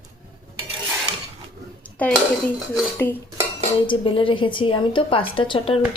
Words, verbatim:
তা রেখে দিই রুটি, এই যে বেলে রেখেছি। আমি তো পাঁচটা ছটা রুটি